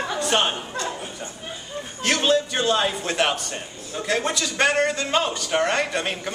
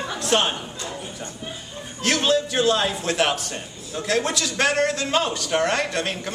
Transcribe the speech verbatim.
Son, son, you've lived your life without sin, okay? Which is better than most, all right? I mean, come on.